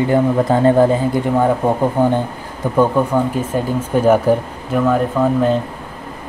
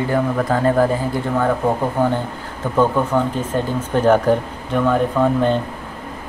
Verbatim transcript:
video में बताने वाले हैं कि जो हमारा पोको फ़ोन है तो पोको फ़ोन की सेटिंग्स पे जाकर जो हमारे फ़ोन में